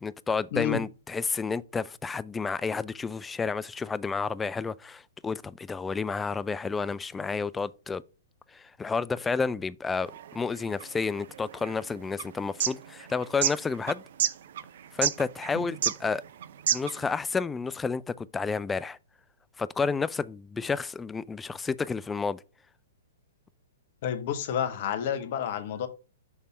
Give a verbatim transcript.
ان انت تقعد دايما امم. تحس ان انت في تحدي مع اي حد تشوفه في الشارع، مثلا تشوف حد معاه عربيه حلوه، تقول طب ايه ده، هو ليه معاه عربيه حلوه انا مش معايا، وتقعد ت- الحوار ده فعلا بيبقى مؤذي نفسيا، ان انت تقعد تقارن نفسك بالناس. انت المفروض لما تقارن نفسك بحد فانت تحاول تبقى نسخه احسن من النسخه اللي انت كنت عليها امبارح، فتقارن نفسك بشخص بشخصيتك اللي في الماضي. طيب بص بقى، هعلقك بقى على الموضوع